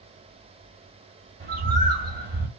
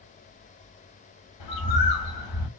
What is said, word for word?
(no speech)